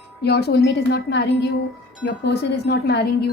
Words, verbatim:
your soulmate is not marrying you, your person is not marrying you.